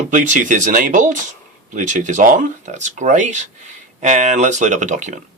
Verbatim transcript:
Bluetooth is enabled. Bluetooth is on. That's great. And let's load up a document.